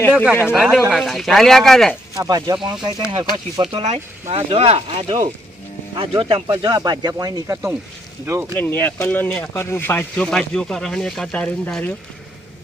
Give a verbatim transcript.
ચાલ્યા કરે આ ભાજ્યા પણ કઈ કઈ હરખો છીપર તો લાય આ જો આ જો આ જો ચંપલ જો આ ભાજ્યા પણ નીકળતો હું જો એટલે નેકલ નો નેકર ભાજ્યો ભાજ્યો કરે ને એક આ તારીને દાર્યો